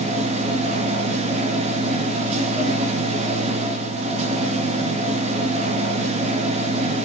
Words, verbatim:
(no speech)